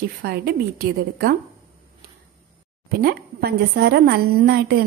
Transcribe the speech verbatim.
സ്റ്റിഫായിട്ട് beat ചെയ്തെടുക്കാം. പിന്നെ പഞ്ചസാര നന്നായിട്ട്